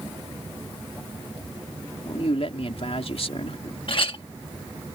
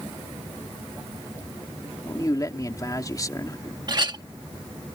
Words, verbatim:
Won't you let me advise you, sir?